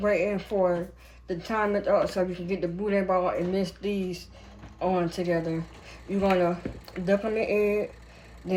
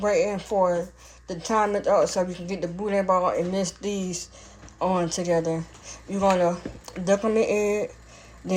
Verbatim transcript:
waiting for the timer up so you can get the bouillon ball and mix these on together. You're gonna dunk them in egg.